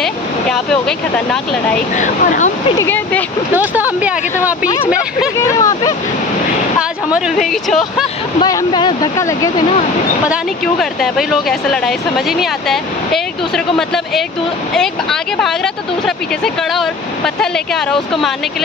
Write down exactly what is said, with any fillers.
यहाँ पे हो गई खतरनाक लड़ाई और हम पिट गए थे दोस्तों। हम भी आ गए थे वहाँ बीच में वहाँ पे आज हमारे उठेगी छो भाई हम धक्का लगे थे ना। पता नहीं क्यों करते हैं भाई लोग ऐसे लड़ाई, समझ ही नहीं आता है एक दूसरे को। मतलब एक एक आगे भाग रहा तो दूसरा पीछे से खड़ा और पत्थर लेके आ रहा है उसको मारने के लिए।